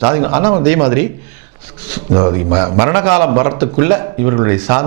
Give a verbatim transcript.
சாதிக்கணும். ஆனால் அதே மாதிரி மரண காலம் வரத்துக்குள்ள இவர்களுடைய சாதனை